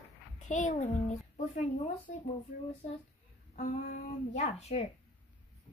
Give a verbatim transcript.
Okay, living this boyfriend, you want to sleep over with us? Um, yeah, sure.